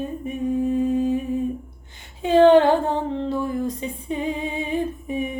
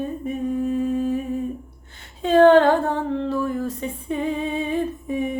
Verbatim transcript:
Yaradan duyu sesimi.